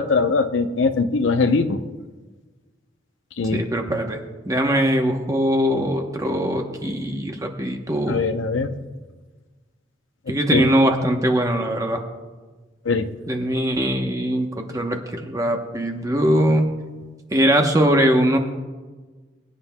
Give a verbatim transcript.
en ese sentido, es el Hijo. Que... Sí, pero espérate, déjame busco otro aquí rapidito. A ver, a ver. Yo que tenía uno bastante bueno, la verdad. Déjame encontrarlo aquí rápido. Era sobre uno